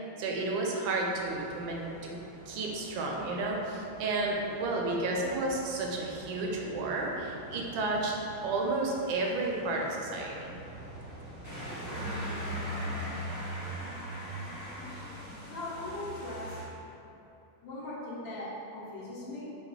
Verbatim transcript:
So it was hard to, to, to keep strong, you know? And well, because it was such a huge war, it touched almost every part of society. One more thing that confuses me